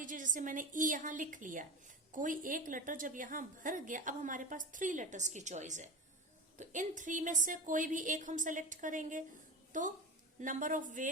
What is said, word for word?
जैसे मैंने ई यहाँ लिख लिया, कोई एक लेटर जब यहाँ भर गया, अब हमारे पास थ्री लेटर्स की चॉइस है, तो इन थ्री में से कोई भी एक हम सेलेक्ट करेंगे। तो नंबर ऑफ वे